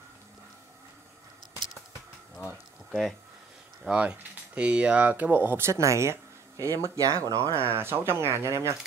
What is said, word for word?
Rồi, ok. Rồi, thì uh, cái bộ hộp xích này á, cái mức giá của nó là sáu trăm ngàn nha anh em nha.